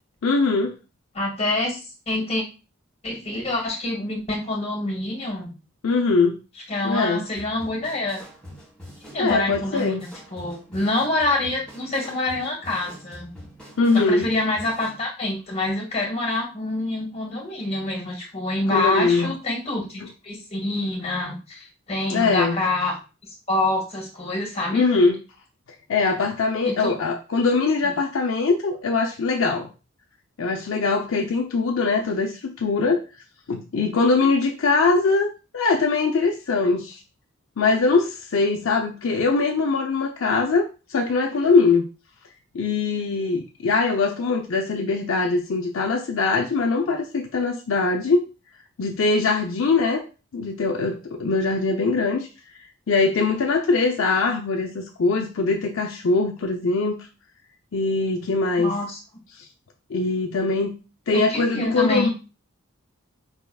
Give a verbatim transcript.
Uhum. Até sem ter filho, eu acho que viver em condomínio, Uhum. acho que é uma, É. seria uma boa ideia. Eu É, morar em pode ser. condomínio, tipo, não moraria, não sei se eu moraria em uma casa. Eu Uhum. preferia mais apartamento, mas eu quero morar em um condomínio mesmo. Tipo, embaixo Condomínio. tem tudo, tem tipo, piscina, tem lugar É. pra esportes, essas coisas, sabe? Uhum. É, E apartamento, tu? ó, a- condomínio de apartamento, eu acho legal. Eu acho legal porque aí tem tudo, né? Toda a estrutura. E condomínio de casa, é, também é interessante. Mas eu não sei, sabe? Porque eu mesma moro numa casa, só que não é condomínio. E, e ah, eu gosto muito dessa liberdade, assim, de estar na cidade, mas não parecer que tá na cidade, de ter jardim, né? De ter, eu- meu jardim é bem grande. E aí tem muita natureza, árvore, essas coisas, poder ter cachorro, por exemplo. E que mais? Nossa, E também tem eu a coisa do queria também. condomínio.